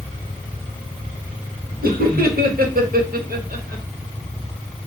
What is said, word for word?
(no speech)